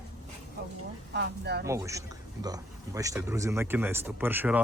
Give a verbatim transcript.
А, да, молочник. Да. Бачите, друзі, на кінець-то перший раз